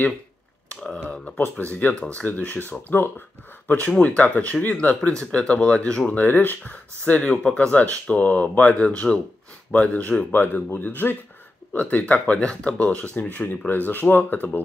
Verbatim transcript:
на пост президента на следующий срок. Ну, почему и так очевидно. В принципе, это была дежурная речь с целью показать, что Байден жил, Байден жив, Байден будет жить. Это и так понятно было, что с ним ничего не произошло. Это был